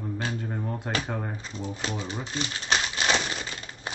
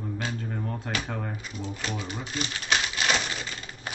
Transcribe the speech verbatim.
Benjamin Multicolor Will Fuller Rookie.